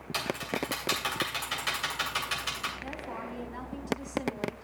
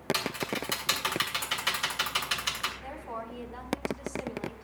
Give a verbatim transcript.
Therefore, he had nothing to dissimulate